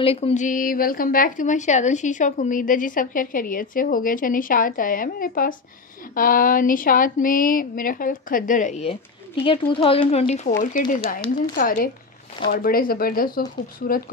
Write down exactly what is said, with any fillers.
वालेकुम जी, welcome back to my channel she shop. उम्मीद है जी सब खैर खैरियत से हो गया। अच्छा, निशात आया है मेरे पास। आ, निशात में मेरा ख्याल खद्दर आई है, ठीक है। टू थाउजेंड ट्वेंटी फोर के डिज़ाइन हैं सारे और बड़े ज़बरदस्त और ख़ूबसूरत